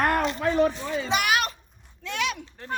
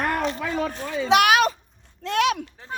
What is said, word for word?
อ้าวไฟรถดาวเนม